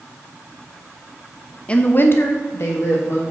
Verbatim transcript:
In the winter, they live mostly